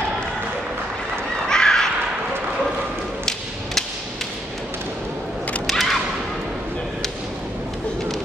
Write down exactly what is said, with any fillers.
(no speech)